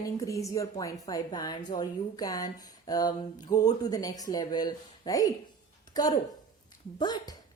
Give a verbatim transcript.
increase your zero point five bands, or you can um, go to the next level, right? Karo. But